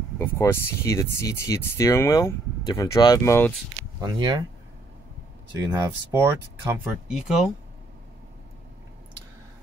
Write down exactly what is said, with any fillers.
Of course, heated seats, heated steering wheel, different drive modes on here. So you can have Sport, Comfort, Eco.